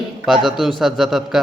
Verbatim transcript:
पाचातून सात जातात का?